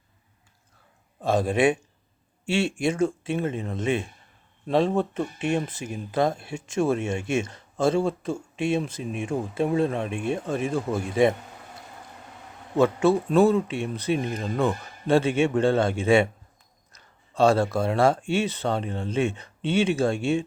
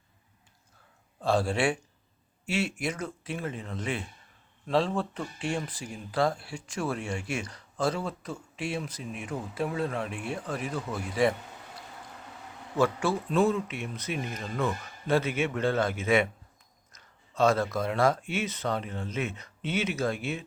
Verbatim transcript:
ಆದರೆ ಈ ಎರಡು ತಿಂಗಳಿನಲ್ಲಿ ನಲವತ್ತು ಟಿ ಎಂ ಸಿಗಿಂತ ಹೆಚ್ಚುವರಿಯಾಗಿ ಅರವತ್ತು ಟಿ ಎಂ ಸಿ ನೀರು ತಮಿಳುನಾಡಿಗೆ ಹರಿದು ಹೋಗಿದೆ. ಒಟ್ಟು ನೂರು ಟಿ ಎಂ ಸಿ ನೀರನ್ನು ನದಿಗೆ ಬಿಡಲಾಗಿದೆ. ಆದ ಕಾರಣ ಈ ಸಾಲಿನಲ್ಲಿ ನೀರಿಗಾಗಿ